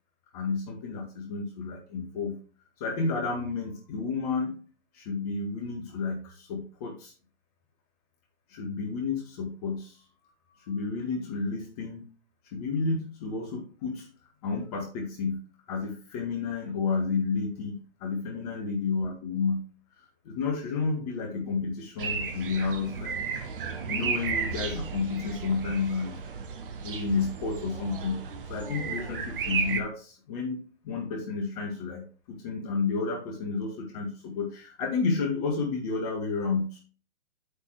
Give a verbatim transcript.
and it's something that is going to like involve. So I think at that moment, a woman should be willing to like support, should be willing to support, should be willing to listen, should be willing to also put her own perspective as a feminine or as a lady, as a feminine lady or as a woman. It's not should not be like a competition in the house, like you know when you guys are competing sometimes and maybe in a sport or something. So I think relationship should be that when one person is trying to like put in and the other person is also trying to support. I think it should also be the other way around.